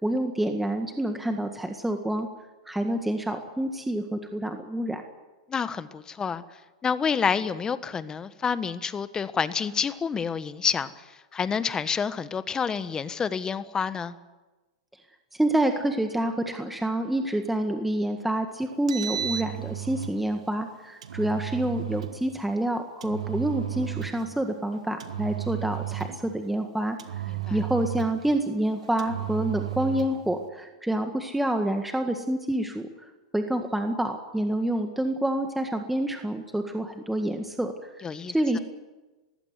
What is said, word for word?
不用点燃就能看到彩色光，还能减少空气和土壤的污染。那很不错啊。那未来有没有可能发明出对环境几乎没有影响，还能产生很多漂亮颜色的烟花呢？现在科学家和厂商一直在努力研发几乎没有污染的新型烟花，主要是用有机材料和不用金属上色的方法来做到彩色的烟花。明白。以后像电子烟花和冷光烟火这样不需要燃烧的新技术，会更环保，也能用灯光加上编程做出很多颜色。有意思。最理